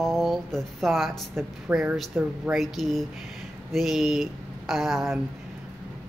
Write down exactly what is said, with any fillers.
all the thoughts, the prayers, the Reiki, the um,